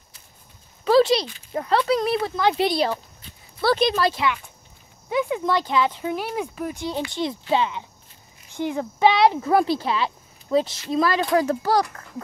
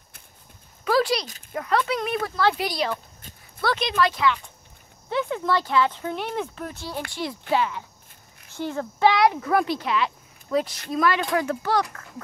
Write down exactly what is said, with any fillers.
Boogie, you're helping me with my video. Look at my cat. This is my cat. Her name is Boogie, and she is bad. She's a bad, grumpy cat, which you might have heard the book